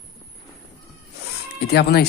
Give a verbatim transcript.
এতিয়া আপোনাৰ